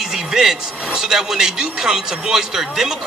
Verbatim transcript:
these events so that when they do come to voice their democratic